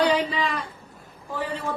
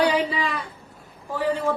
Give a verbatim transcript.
Ayan na. O, yun